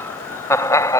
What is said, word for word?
Ha ha ha.